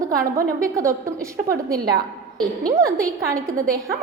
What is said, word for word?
കാണുമ്പോൾ നബിക്ക് അതൊട്ടും ഇഷ്ടപ്പെടുന്നില്ല. നിങ്ങൾ എന്താ ഈ കാണിക്കുന്നത്?